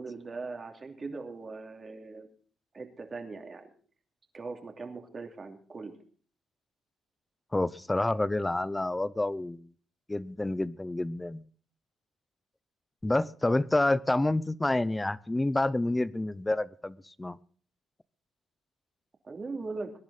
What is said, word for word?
الراجل ده عشان كده هو حتة تانية يعني، هو في مكان مختلف عن الكل. هو في الصراحة الراجل على وضعه جدا جدا جدا. بس طب انت انت عموما بتسمع يعني مين بعد منير بالنسبة لك بتحب تسمعه؟ زي ما بقول لك